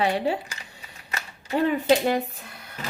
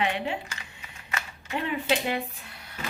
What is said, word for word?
and our fitness